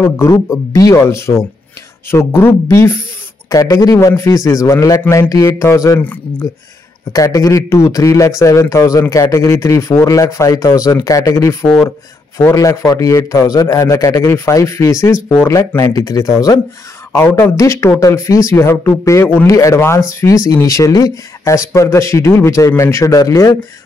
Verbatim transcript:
Group B also. So Group B category one fees is one lakh ninety-eight thousand, category two three lakh seven thousand, category three four lakh five thousand, category four four lakh forty-eight thousand, and the category five fees is four lakh ninety-three thousand. Out of this total fees, you have to pay only advance fees initially as per the schedule which I mentioned earlier.